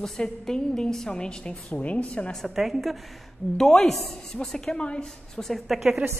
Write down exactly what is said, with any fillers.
você tendencialmente tem fluência nessa técnica. Dois, se você quer mais, se você quer crescer.